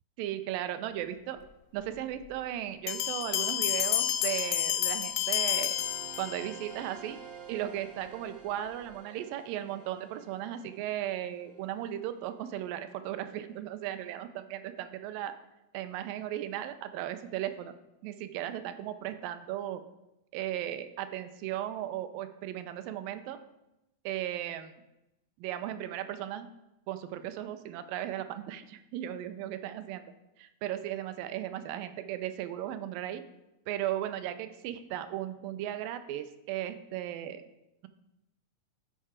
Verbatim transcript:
Sí, claro. No, yo he visto, no sé si has visto en, yo he visto algunos videos de, de la gente cuando hay visitas así, y lo que está como el cuadro, la Mona Lisa, y el montón de personas, así que una multitud, todos con celulares fotografiándolo. O sea, en realidad no están viendo, están viendo la, la imagen original a través de su teléfono. Ni siquiera se están como prestando eh, atención o, o experimentando ese momento, eh, digamos, en primera persona con sus propios ojos, sino a través de la pantalla. Y yo, Dios mío, ¿qué están haciendo? Pero sí, es demasiada, es demasiada gente que de seguro vas a encontrar ahí. Pero bueno, ya que exista un, un día gratis, este,